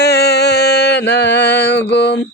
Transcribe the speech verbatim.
nagum